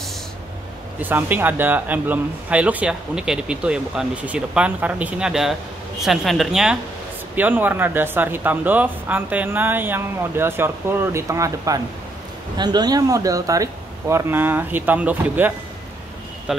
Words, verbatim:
Di samping ada emblem Hilux ya, unik kayak di pintu ya, bukan di sisi depan, karena di sini ada sen fendernya, spion warna dasar hitam doff, antena yang model short pull di tengah depan. Handle-nya model tarik warna hitam doff juga.